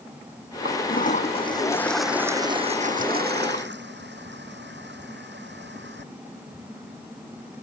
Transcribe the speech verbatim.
(no speech)